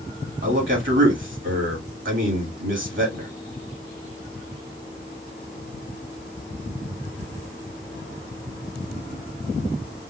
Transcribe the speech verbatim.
I'll look after Ruth, or, I mean, Miss Ventnor.